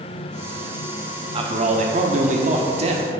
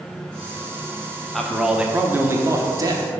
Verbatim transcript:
After all, they probably only fought to death.